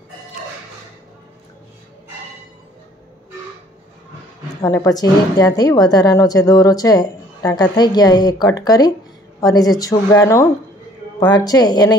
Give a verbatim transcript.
અને પછી ત્યાંથી વધારાનો જે દોરો છે ટાંકા થઈ ગયા એ કટ કરી અને જે છુગાનો ભાગ છે એને